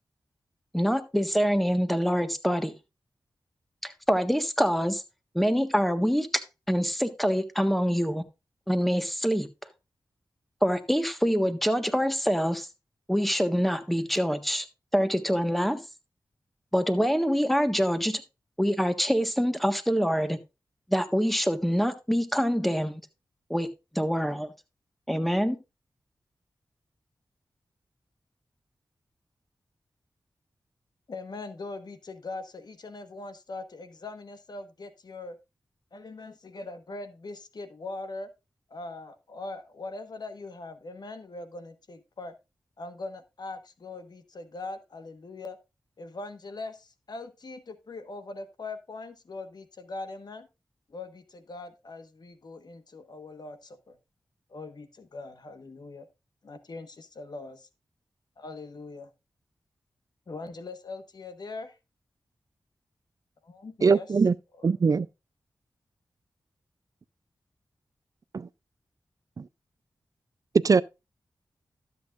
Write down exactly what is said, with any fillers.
not discerning the Lord's body. For this cause, many are weak and sickly among you, and may sleep. For if we would judge ourselves, we should not be judged. thirty-two and last. But when we are judged, we are chastened of the Lord, that we should not be condemned with the world. Amen. Amen. Glory be to God. So each and every one start to examine yourself. Get your elements together. Bread, biscuit, water, uh, or whatever that you have. Amen. We are going to take part. I'm going to ask, glory be to God. Hallelujah. Evangelist L T to pray over the prayer points. Glory be to God. Amen. Glory be to God as we go into our Lord's Supper. Glory be to God. Hallelujah. Not hearing Sister Laws. Hallelujah. Evangelist L T, are there? No? Yes, Yes. Minister. I'm here. Eternal